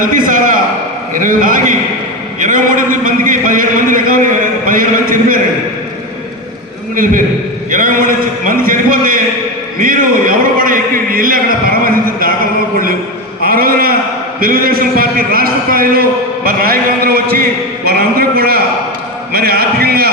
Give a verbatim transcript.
కల్తీసారా ఇరవై తాగి ఇరవై మూడు మందికి పదిహేడు మంది రికవరీ పదిహేడు మంది చనిపోయారండి. ఇరవై మూడు మంది చనిపోతే మీరు ఎవరు కూడా ఎక్కి వెళ్ళి అక్కడ పరామర్శించిన దాఖలు కూడా లేవు. ఆ రోజున తెలుగుదేశం పార్టీ రాష్ట్ర స్థాయిలో మరి నాయకులందరూ వచ్చి వారందరూ కూడా మరి ఆర్థికంగా